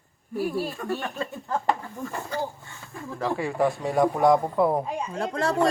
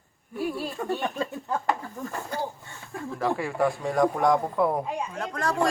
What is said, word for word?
Laki, tapos may lapu-lapu pa oh. Lapu-lapu.